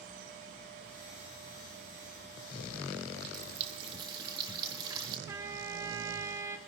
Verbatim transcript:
(no speech)